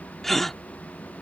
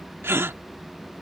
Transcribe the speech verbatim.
(no speech)